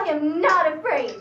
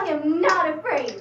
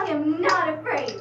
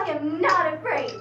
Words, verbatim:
I am not afraid.